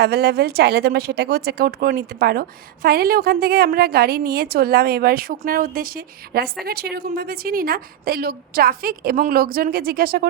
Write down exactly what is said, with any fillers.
Available, চাইলে তোমরা সেটাকেও চেক আউট করে নিতে পারো। ফাইনালি ওখান থেকে আমরা গাড়ি নিয়ে চললাম এবার সুকনার উদ্দেশ্যে। রাস্তাঘাট সেরকমভাবে চিনি না, তাই লোক ট্রাফিক এবং লোকজনকে জিজ্ঞাসা